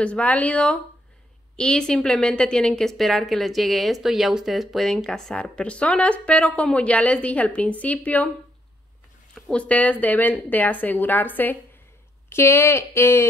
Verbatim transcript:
es válido y simplemente tienen que esperar que les llegue esto y ya ustedes pueden cazar personas, pero como ya les dije al principio, ustedes deben de asegurarse que eh,